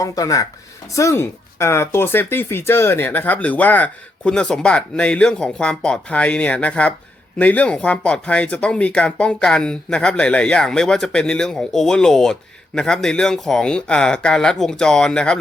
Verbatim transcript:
ต้องตระหนักซึ่งตัว safety feature เนี่ยนะครับหรือว่าคุณสมบัติในเรื่องของความปลอดภัยเนี่ยนะครับในเรื่องของความปลอดภัยจะต้องมีการป้องกันนะครับหลายๆอย่างไม่ว่าจะเป็นในเรื่องของ overload นะครับในเรื่องของอ่าการลัดวงจรนะครับ